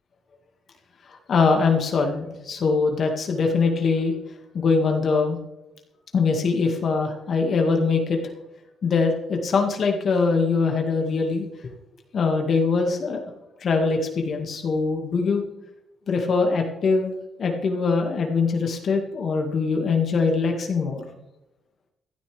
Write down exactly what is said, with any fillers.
Uh, I'm sorry. So that's definitely going on the. Let me see if uh, I ever make it there. It sounds like uh, you had a really uh, diverse uh, travel experience. So, do you prefer active, active uh, adventurous trip, or do you enjoy relaxing more?